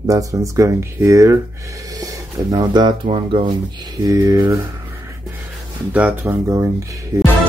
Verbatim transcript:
That one's going here, and now that one going here, and that one going here.